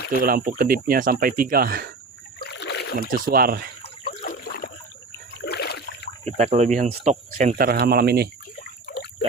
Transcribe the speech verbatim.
Itu lampu kedipnya sampai tiga mercusuar. Kita kelebihan stok senter malam ini.